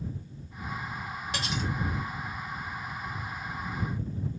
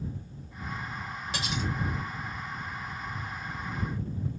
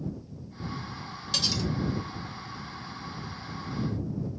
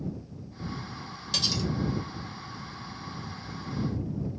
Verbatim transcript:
(no speech)